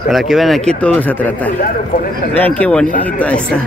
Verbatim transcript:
para que vean aquí todos a tratar. Vean qué bonita está.